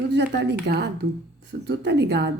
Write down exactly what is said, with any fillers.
tudo já está ligado, isso tudo está ligado.